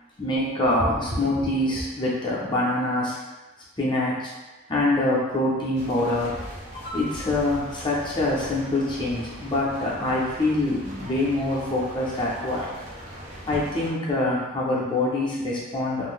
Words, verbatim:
make uh, smoothies with uh, bananas, spinach, and uh, protein powder. It's uh, such a simple change, but uh, I feel way more focused at work. I think uh, our bodies respond